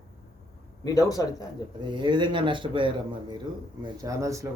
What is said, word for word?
మీ doubts అడిగితే అని చెప్పారు. ఏ విధంగా నష్టపోయారమ్మా మీరు? మీ ఛానల్స్లో